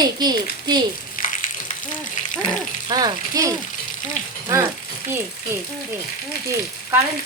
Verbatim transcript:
কি কি হ্যাঁ কি হ্যাঁ কি কি কি কি কারেন্ট